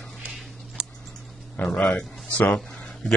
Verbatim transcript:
All right. So